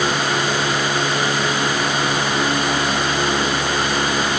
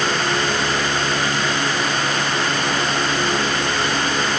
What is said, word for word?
(no speech)